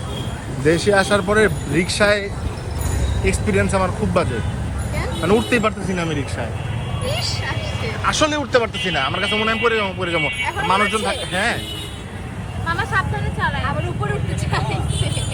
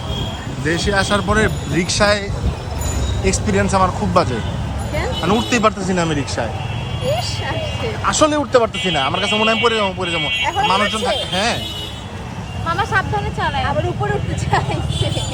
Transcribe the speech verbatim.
দেশে আসার পরে রিক্সায় এক্সপিরিয়েন্স আমার খুব বাজে, মানে উঠতেই পারতেছি না আমি রিক্সায়, আসলে উঠতে পারতেছি না। আমার কাছে মনে হয় পড়ে যাবো পড়ে যাবো মানুষজন থাকে। হ্যাঁ,